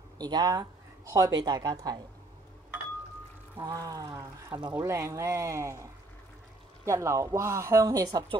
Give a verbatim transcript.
而家開俾大家睇，哇，係咪好靚呢？一流，哇，香氣十足